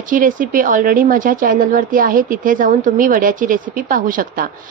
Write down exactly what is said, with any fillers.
ची recipe already माझ्या चॅनलवरती आहे, तिथे जाऊन तुम्ही वड्याची रेसिपी पाहू शकता।